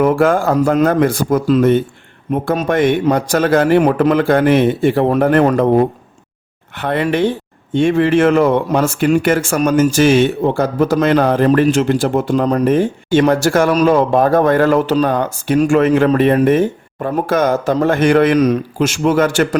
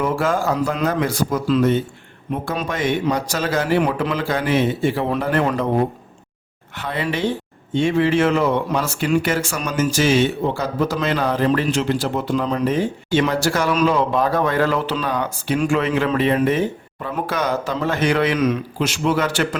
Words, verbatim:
షోగా అందంగా మెరిసిపోతుంది. ముఖంపై మచ్చలు కానీ మొటిమలు కానీ ఇక ఉండనే ఉండవు. హాయ్ అండి, ఈ వీడియోలో మన స్కిన్ కేర్కి సంబంధించి ఒక అద్భుతమైన రెమెడీని చూపించబోతున్నామండి. ఈ మధ్యకాలంలో బాగా వైరల్ అవుతున్న స్కిన్ గ్లోయింగ్ రెమెడీ అండి. ప్రముఖ తమిళ హీరోయిన్ ఖుష్బూ గారు చెప్పిన